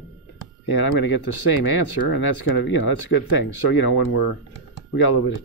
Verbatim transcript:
And I'm going to get the same answer, and that's going to, you know, that's a good thing. So, you know, when we're, we got a little bit of